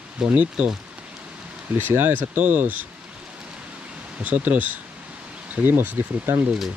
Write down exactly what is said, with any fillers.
bonito. Felicidades a todos. Nosotros seguimos disfrutando de